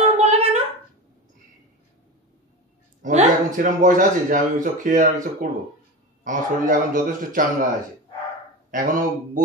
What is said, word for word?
তোর বলে কেন আমার এখন সেরকম বয়স আছে যে আমি ওইসব খেয়ে আর এসব করবো আমার শরীরে এখন যথেষ্ট চাঙ্গা আছে এখনো